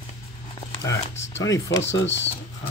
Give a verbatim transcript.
All right, Tony Fossas.